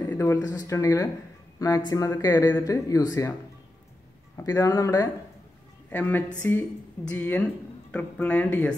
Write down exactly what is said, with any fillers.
ഇതുപോലത്തെ സിസ്റ്റം ഉണ്ടെങ്കിൽ മാക്സിമം അത് കെയർ ചെയ്തിട്ട് യൂസ് ചെയ്യാം. അപ്പോൾ ഇതാണ് നമ്മുടെ M H C G N triple nine D S.